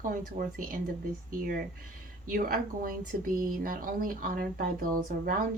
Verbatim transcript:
going towards the end of this year, you are going to be not only honored by those around